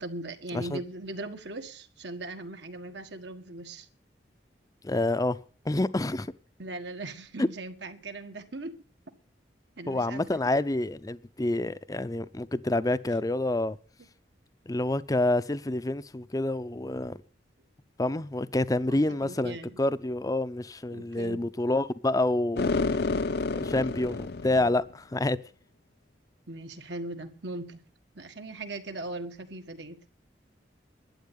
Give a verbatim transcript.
طب يعني عشان بيض- بيضربوا في الوش عشان ده اهم حاجة، ما ينفعش يضربوا في الوش. اه آه. لا لا لا مش هينفع الكلام ده. انا هو مش عامة قادرة. عادي انت يعني ممكن تلعبيها كرياضة، اللي هو كسيلف ديفense وكده و- فاهمة، كتمرين تحفيز مثلا يعني. ككارديو، اه مش اوكي. البطولات بقى وشامبيون وبتاع، لا عادي. ماشي حلو ده، ممكن. لا خلينا حاجة كده اول خفيفة ديت.